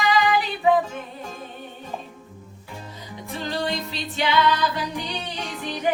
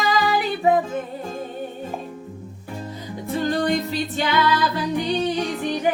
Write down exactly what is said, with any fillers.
Tulu ifitiava nizire